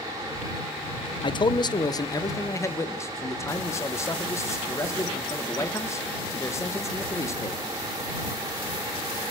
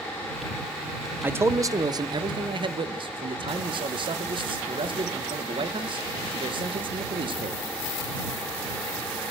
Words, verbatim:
I told Mister Wilson everything I had witnessed, from the time we saw the suffragists arrested in front of the White House to their sentence in the police court.